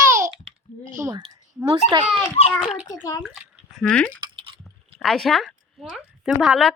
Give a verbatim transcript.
মুস্তাক হুম আয়শা তুমি ভালো